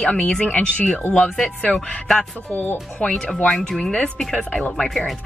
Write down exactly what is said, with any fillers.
amazing and she loves it. So that's the whole point of why I'm doing this, because I love my parents.